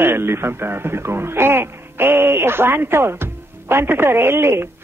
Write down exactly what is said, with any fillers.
Fratelli, fantastico. Eh, e quanto? Quante sorelle?